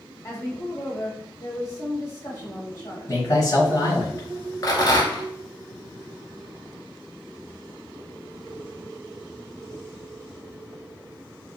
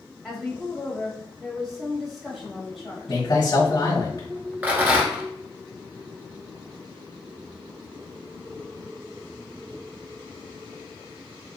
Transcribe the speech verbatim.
As we pulled over, there was some discussion on the chart. Make thyself an island.